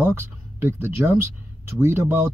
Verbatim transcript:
box, pick the gems, tweet about